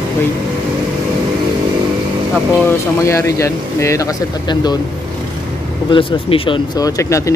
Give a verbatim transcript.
Wait. Tapos ang mangyari dyan, may nakaset up yan doon. Pupunta sa transmission. So check natin